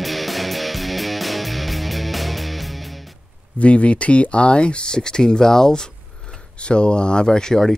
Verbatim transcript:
V V T I sixteen valve. So uh, I've actually already